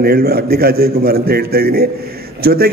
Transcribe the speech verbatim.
ಅಗ್ನಿಕಾ ಜಯಕುಮಾರ್ ಅಂತ ಹೇಳ್ತಾ ಇದ್ದೀನಿ. ಜೊತೆಗೆ